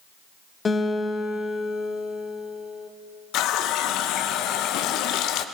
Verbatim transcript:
(no speech)